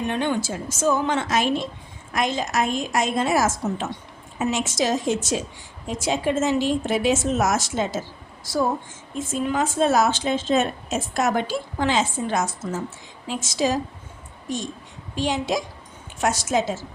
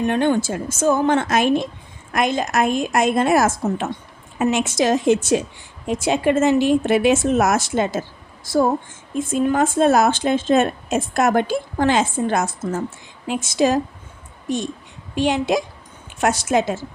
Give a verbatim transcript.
లోనే ఉంచాడు. సో మనం ఐని ఐ ఐ ఐగానే రాసుకుంటాం. And next H H ఎక్కడిదండి? Third డేస్లో లాస్ట్ లెటర్. సో ఈ సినిమాస్లో లాస్ట్ లెటర్ ఎస్ కాబట్టి మనం ఎస్ని రాసుకుందాం. నెక్స్ట్ పి పి అంటే ఫస్ట్ లెటర్.